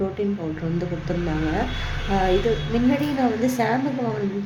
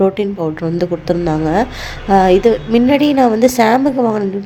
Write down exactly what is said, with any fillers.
Protein powder வந்து கொடுத்துருந்தாங்க. இது முன்னாடி நான் வந்து சாமுக்கு வாங்கின